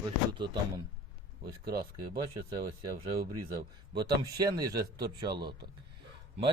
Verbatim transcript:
Ось тут там он, ось краскою, бачу, це ось я вже обрізав, бо там ще ниже торчало так.